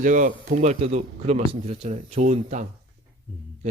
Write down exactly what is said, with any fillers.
제가 공부할 때도 그런 말씀 드렸잖아요. 좋은 땅. 음.